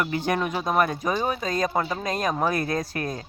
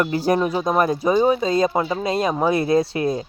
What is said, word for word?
બીજાનું જો તમારે જોયું હોય તો એ પણ તમને અહીંયા મળી રહેશે।